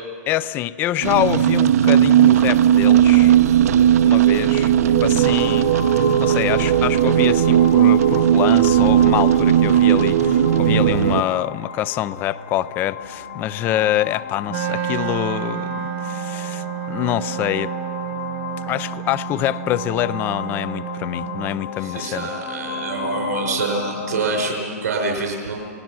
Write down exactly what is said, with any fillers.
É assim, eu já ouvi um bocadinho do rap deles uma vez, tipo assim, não sei, acho, acho que ouvi assim por, por relance ou uma altura que eu vi ali, ouvi ali uma, uma canção de rap qualquer, mas é pá, não sei, aquilo, não sei, acho, que- acho que o rap brasileiro não, não é muito para mim, não é muito a minha Isso cena. é uma, uma cena muito, acho um bocado difícil.